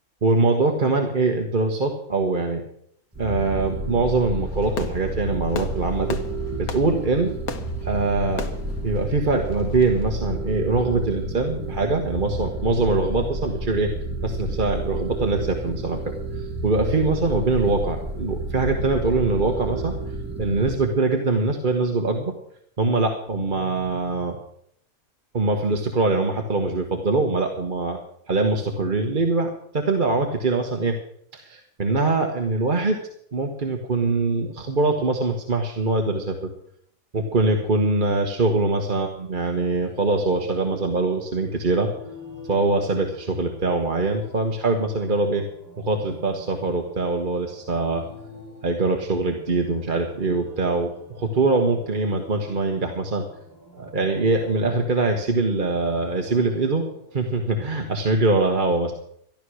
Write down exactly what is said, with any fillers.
والموضوع كمان إيه الدراسات أو يعني آه معظم المقالات والحاجات يعني المعلومات العامة دي بتقول إن آه بيبقى في فرق ما بين مثلا إيه رغبة الإنسان في حاجة، يعني مثلا معظم الرغبات مثلا بتشير إيه الناس نفسها رغبتها التي تسافر مثلا أو كده، وبيبقى في مثلا وبين الواقع في حاجات تانية بتقول إن الواقع مثلا إن نسبة كبيرة جدا من الناس غير النسبة الأكبر هم لأ هم هم في الاستقرار، يعني هم حتى لو مش بيفضلوا هم لا هم حاليا مستقرين. ليه؟ بيبقى بتعتمد على عوامل كتيره، مثلا ايه منها ان الواحد ممكن يكون خبراته مثلا ما تسمحش ان هو يقدر يسافر، ممكن يكون شغله مثلا يعني خلاص هو شغال مثلا بقاله سنين كتيره فهو ثابت في الشغل بتاعه معين، فمش حابب مثلا يجرب ايه مخاطرة بقى السفر وبتاع، واللي هو لسه هيجرب شغل جديد ومش عارف ايه وبتاع وخطورة، وممكن ايه ما يضمنش ان هو ينجح مثلا. يعني ايه من الاخر كده هيسيب ال- هيسيب اللي في ايده عشان يجري ورا الهوا مثلا.